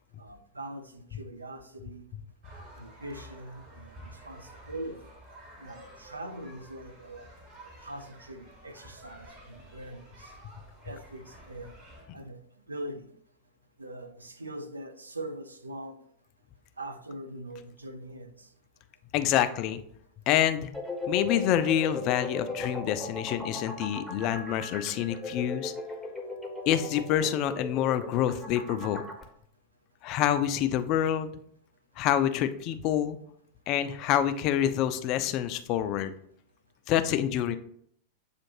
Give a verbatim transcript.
uh, balancing curiosity, ambition, and responsibility. Now, traveling is like a concentrated exercise in awareness, ethics, and adaptability. The, the skills that serve us long after you know the journey ends. Exactly. And maybe the real value of dream destination isn't the landmarks or scenic views, it's the personal and moral growth they provoke. How we see the world, how we treat people, and how we carry those lessons forward. That's the enduring